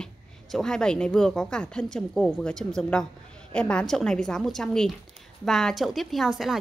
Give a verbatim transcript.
Chậu hai mươi bảy này vừa có cả thân trầm cổ vừa có trầm rồng đỏ. Em bán chậu này với giá một trăm nghìn. Và chậu tiếp theo sẽ là